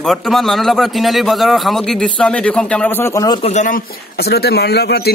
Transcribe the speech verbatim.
বৰ্তমান মানলাৰ পৰা তিনিআলি বজাৰৰ সামগ্ৰিক দৃশ্য আমি দেখুৱাম। কেমেৰা পাৰ্চনক অনুৰোধ কৰি জনাম আচলতে মানলাৰ পৰা